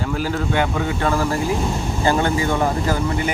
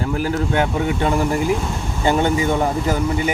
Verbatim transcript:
M L എൻ്റെ ഒരു paper കിട്ടുകയാണെന്നുണ്ടെങ്കിൽ ഞങ്ങൾ എന്ത് ചെയ്തോളാം, അത് ഗവൺമെൻറ്റിലേക്ക്